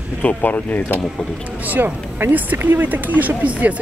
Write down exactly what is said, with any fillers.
И то пару дней там упадут. Все, они сцикливые такие, что пиздец.